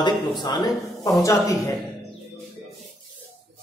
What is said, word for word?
अधिक नुकसान पहुंचाती है।